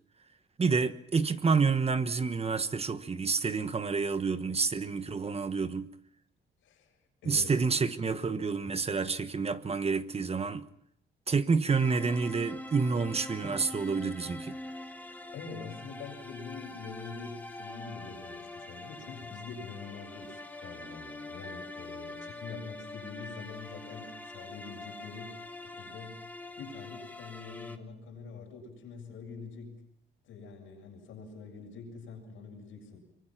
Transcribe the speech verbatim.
Bir de ekipman yönünden bizim üniversite çok iyiydi. İstediğin kamerayı alıyordun, istediğin mikrofonu alıyordun. Evet. İstediğin çekimi yapabiliyordun, mesela çekim yapman gerektiği zaman. Teknik yön nedeniyle ünlü olmuş bir üniversite olabilir bizimki. Evet, aslında belki de bunun yönünde sevdiğim bir özellik sayede. Çünkü bizde inanılmaz bir istikrar var bu arada. Yani e, çekim yapmak istediğimiz zaman zaten sağlayabilecekleri okulda bir tane iki tane yedeği olan kamera vardı. O da kime sıra gelecekti, yani hani sana sıra gelecekti, sen kullanabileceksin